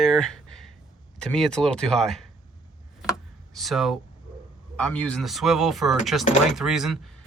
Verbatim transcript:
there. To me, it's a little too high. So I'm using the swivel for just the length reason.